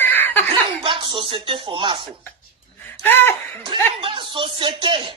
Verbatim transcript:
Bring back société for Mafo. Bring back société.